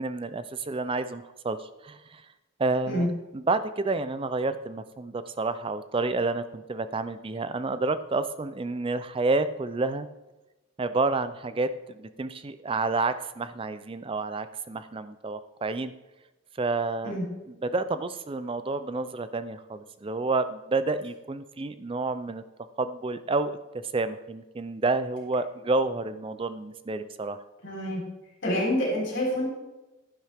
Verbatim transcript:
من الأساس اللي أنا عايزه ما حصلش. آآ إمم. بعد كده يعني أنا غيّرت المفهوم ده بصراحة أو الطريقة اللي أنا كنت باتعامل بيها، أنا أدركت أصلًا إن الحياة كلّها عبارة عن حاجات بتمشي على عكس ما إحنا عايزين أو على عكس ما إحنا متوقعين، إمم. فبدأت أبُص للموضوع بنظرة تانية خالص، اللي هو بدأ يكون في نوع من التقبُّل أو التسامح، يمكن ده هو جوهر الموضوع بالنسبة لي بصراحة. تمام. طب يعني أنت أنت شايف وأن